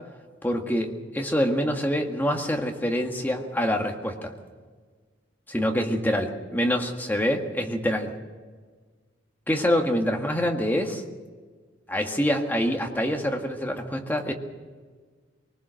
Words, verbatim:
porque eso del menos se ve no hace referencia a la respuesta, sino que es literal. Menos se ve es literal. Que es algo que mientras más grande es, ahí, sí, ahí hasta ahí hace referencia a la respuesta.